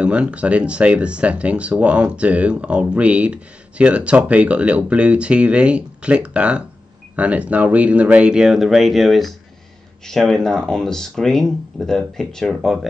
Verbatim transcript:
because I didn't save the settings. So what I'll do, I'll read. See at the top here, you've got the little blue T V. Click that, and it's now reading the radio, and the radio is showing that on the screen with a picture of